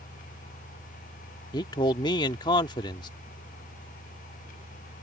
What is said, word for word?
He told me in confidence.